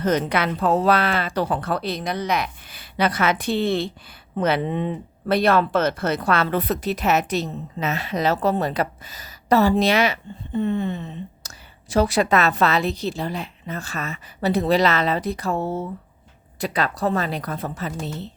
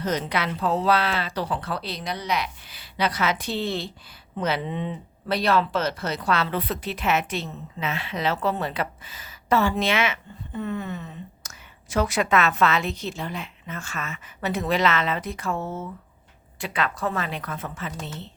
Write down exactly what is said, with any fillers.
เหินกันเพราะว่าตัวของเขาเองนั่นแหละนะคะที่เหมือนไม่ยอมเปิดเผยความรู้สึกที่แท้จริงนะแล้วก็เหมือนกับตอนเนี้ยอืมโชคชะตาฟ้าลิขิตแล้วแหละนะคะมันถึงเวลาแล้วที่เขาจะกลับเข้ามาในความสัมพันธ์นี้